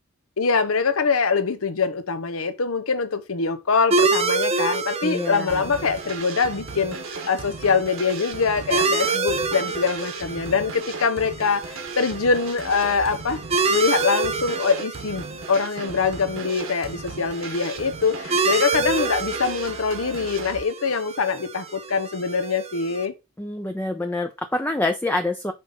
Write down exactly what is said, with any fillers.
Iya, mereka kan kayak lebih tujuan utamanya itu mungkin untuk video call pertamanya kan, tapi Iya. lama-lama kayak tergoda bikin, eee, sosial media juga kayak Facebook dan segala macamnya. Dan ketika mereka terjun, eee, apa, melihat langsung, oh, isi orang yang beragam di kayak di sosial media itu, mereka kadang nggak bisa mengontrol diri. Nah, itu yang sangat ditakutkan sebenarnya sih. Mmm, bener bener. A pernah nggak sih ada sua